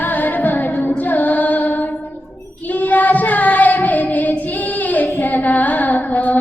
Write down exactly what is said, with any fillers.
কি আশায় বেঁধেছি খেলা।